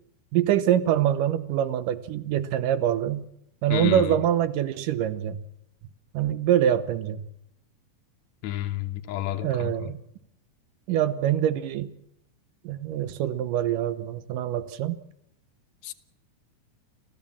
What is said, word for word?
Bir tek senin parmaklarını kullanmadaki yeteneğe bağlı. Yani onu da Hmm, zamanla gelişir bence. Hani böyle yap bence. hmm, anladım kanka. Ee, ya benim de bir e, sorunum var ya, sana anlatacağım.